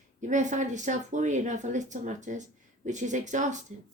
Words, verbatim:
You may find yourself worrying over little matters, which is exhausting.